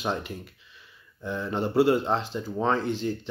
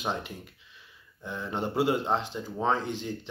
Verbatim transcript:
I think. Uh, now the brothers asked that why is it